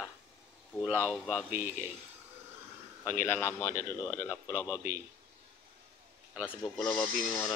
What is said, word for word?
Pulau Babi, geng. Panggilan lama dia dulu adalah Pulau Babi. Kalau sebut Pulau Babi memang